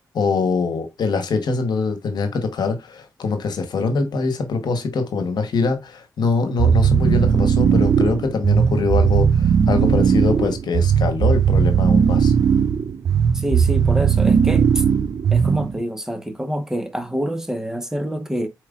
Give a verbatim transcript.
o en las fechas en donde tenían que tocar, como que se fueron del país a propósito, como en una gira. No, no, no sé muy bien lo que pasó, pero creo que también ocurrió algo, algo parecido, pues que escaló el problema aún más. Sí, sí, por eso. Es que es como te digo, o sea, aquí como que a juro se debe hacer lo que